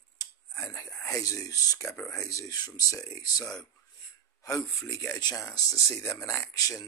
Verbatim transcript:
and Jesus, Gabriel Jesus from City. So hopefully get a chance to see them in action